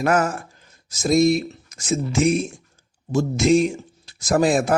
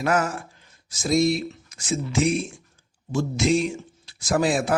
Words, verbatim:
శ్రీ సిద్ధి బుద్ధి సమేత